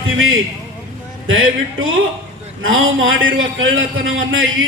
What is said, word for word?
ದಯವಿಟ್ಟು ನಾವು ಮಾಡಿರುವ ಕಳ್ಳತನವನ್ನ